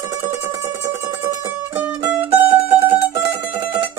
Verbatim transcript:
(no speech)